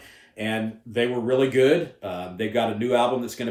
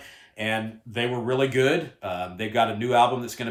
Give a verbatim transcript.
and they were really good. Um, they've got a new album that's going to